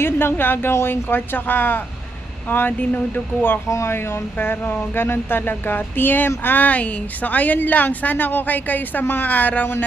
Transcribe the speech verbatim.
Yun lang gagawin ko at saka uh, dinudugo ako ngayon. Pero ganun talaga. T M I. So ayun lang. Sana okay kayo sa mga araw na